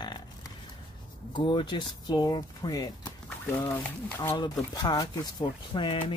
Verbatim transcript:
Gorgeous floral print. The, all of the pockets for planning.